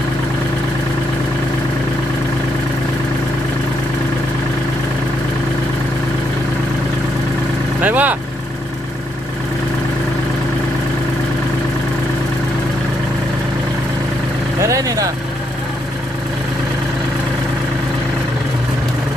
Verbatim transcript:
Merhaba. Nereye nina?